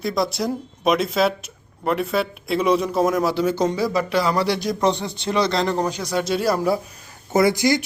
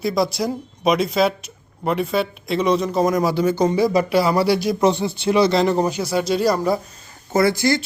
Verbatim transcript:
দেখতে পাচ্ছেন body fat body fat এগুলো ওজন কমানোর মাধ্যমে কমবে। বাট আমাদের যে প্রসেস ছিল গাইনোকমাস্টিয়া সার্জারি আমরা করেছি